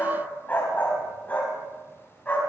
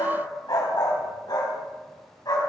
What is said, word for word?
(no speech)